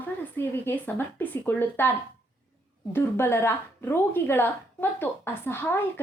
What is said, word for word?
ಅವರ ಸೇವೆಗೆ ಸಮರ್ಪಿಸಿಕೊಳ್ಳುತ್ತಾನೆ. ದುರ್ಬಲರ, ರೋಗಿಗಳ ಮತ್ತು ಅಸಹಾಯಕ